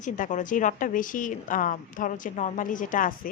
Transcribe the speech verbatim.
চিন্তা করো যে রডটা বেশি ধরো যে নর্মালি যেটা আছে